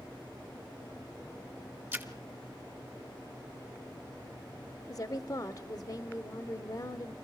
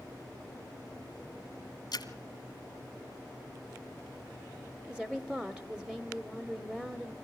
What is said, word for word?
His every thought was vainly wandering round and